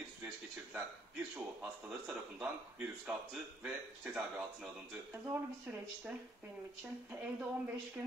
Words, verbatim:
süreç geçirdiler. Birçoğu hastaları tarafından virüs kaptı ve tedavi altına alındı. Zorlu bir süreçti benim için. Evde on beş gün